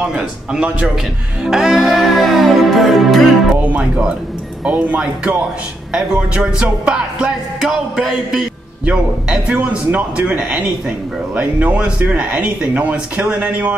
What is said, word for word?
I'm not joking. Hey, baby! Oh my god. Oh my gosh. Everyone joined so fast. Let's go, baby! Yo, everyone's not doing anything, bro. Like, no one's doing anything. No one's killing anyone.